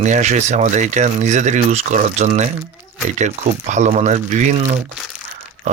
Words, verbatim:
নিয়ে আসা হয়েছে আমাদের এটা নিজেদের ইউজ করার জন্যে। এইটা খুব ভালো মানের বিভিন্ন